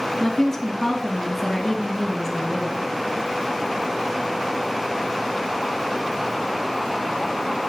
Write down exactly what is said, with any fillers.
Nothing's compelled from us that our even being is unlimited.